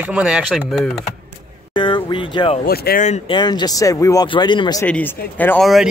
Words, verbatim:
like them when they actually move. Here we go. Look, Aaron, Aaron just said we walked right into Mercedes and already